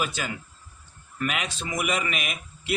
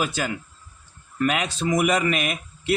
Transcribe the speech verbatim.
question, Max Muller ने